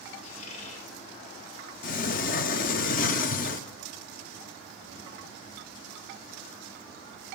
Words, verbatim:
(no speech)